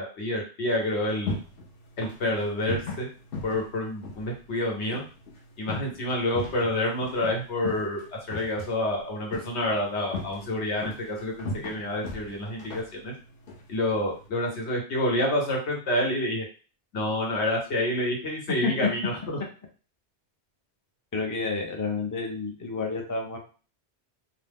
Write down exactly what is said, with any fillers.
y divertida, creo, el, el perderse por, por un descuido mío. Y más encima luego perderme otra vez por hacerle caso a, a una persona, ¿verdad? A, a un seguridad en este caso que pensé que me iba a decir bien las indicaciones. Y lo, lo gracioso es que volví a pasar frente a él y le dije, no, no era hacia ahí, le dije y seguí mi camino. Creo que realmente el, el guardia estaba más